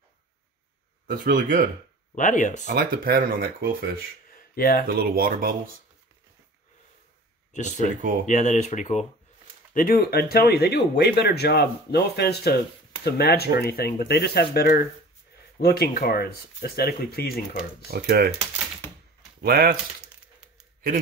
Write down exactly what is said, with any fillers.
That's really good. Latios. I like the pattern on that quillfish. Yeah. The little water bubbles. Just That's to, pretty cool. Yeah, that is pretty cool. They do, I'm telling you, they do a way better job. No offense to, to Magic or anything, but they just have better looking cards. Aesthetically pleasing cards. Okay. Last